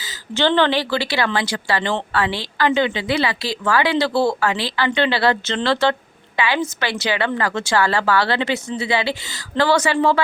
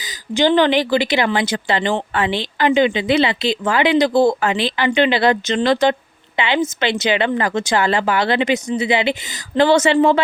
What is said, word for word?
జున్నుని గుడికి రమ్మని చెప్తాను అని అంటుంటుంది లక్కీ. వాడెందుకు అని అంటుండగా జున్నుతో టైం స్పెండ్ చేయడం నాకు చాలా బాగా అనిపిస్తుంది డాడీ. నువ్వు ఒకసారి మొబైల్